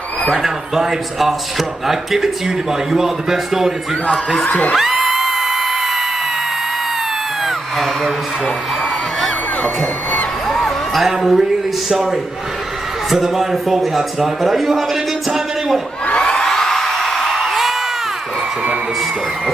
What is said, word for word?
Right now, vibes are strong. I give it to you, Dubai. You are the best audience we've had this tour. Vibes are very strong. Okay. I am really sorry for the minor fault we had tonight, but are you having a good time anyway? Yeah! Good stuff, tremendous stuff.